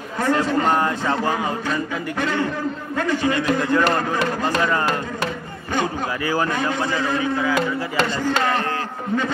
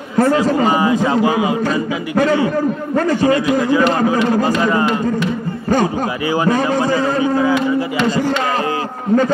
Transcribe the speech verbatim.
sai kuma shagon autan dan digiri shi ne mai gajeren wando daga bangaren kudu ga dai wannan dan wannan rauni kara targaɗe Allah ya